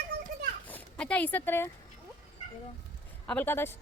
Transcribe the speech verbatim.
മറ്റേ ഐസ് എത്രയാ? അവൾക്ക് അതാ